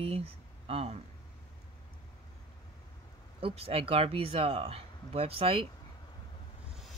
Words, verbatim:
um oops at Garby's uh website.